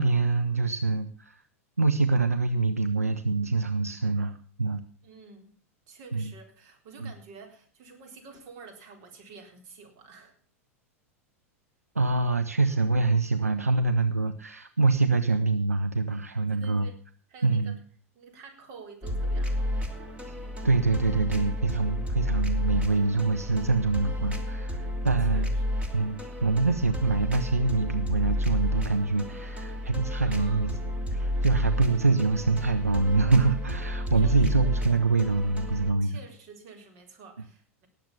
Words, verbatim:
年就是墨西哥的那个玉米饼，我也挺经常吃的。嗯嗯，确嗯实，我就感嗯觉就是墨西哥风味儿的菜，我其实也很喜欢。啊，确实我也很喜欢他们的那个墨西哥卷饼嘛，对吧？还有那个，对对对，还有那个嗯，那个 taco 也都特别好。对对对对对，非常非常美味，如果是正宗的话。但，确实，嗯，我们自己买那些玉米饼回来做的，都感觉还是差点意思，就还不如自己用生菜包呢。我们自己做不出那个味道来，不知道为什么。确实确实没错儿。